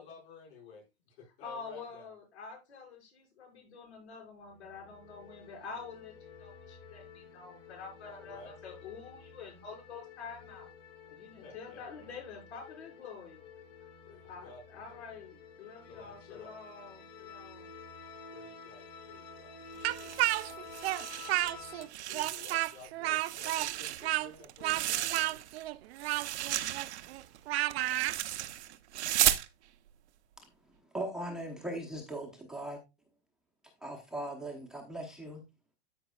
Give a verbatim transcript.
I love her anyway. Oh, well, now. I'll tell her she's going to be doing another one, but I don't know when. But I will let you know when she let me know. But I'm going to let her say, ooh, you in Holy Ghost time out. But you didn't tell Doctor David and Prophetess Gloria. All right. Love y'all. Shalom. Subscribe, subscribe, subscribe, subscribe. All honor and praises go to God, our Father, and God bless you.